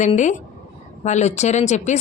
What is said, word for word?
అండి వాళ్ళు వచ్చారని చెప్పి